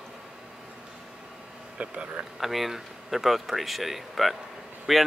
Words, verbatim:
A bit better. I mean, they're both pretty shitty, but